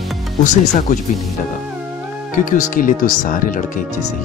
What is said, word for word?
उसे ऐसा कुछ भी नहीं लगा, क्योंकि उसके लिए तो सारे लड़के एक जैसे ही